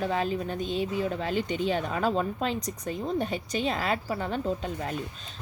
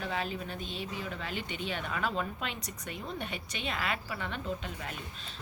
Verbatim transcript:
Value என்னது ஏபியோட value தெரியாது. ஆனால் ஒன் பாயிண்ட் சிக்ஸையும் இந்த ஹெச்சையும் ஆட் பண்ணால் தான் டோட்டல் வேல்யூ.